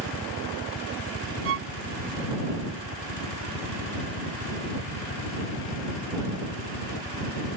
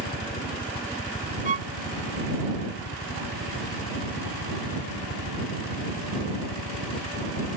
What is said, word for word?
(no speech)